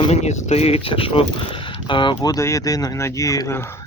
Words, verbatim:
Мені здається, що буде єдиною надією